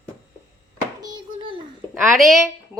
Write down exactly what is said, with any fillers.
আরে